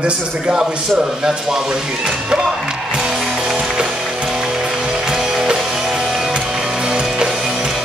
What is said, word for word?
This is the God we serve, and that's why we're here. Come on!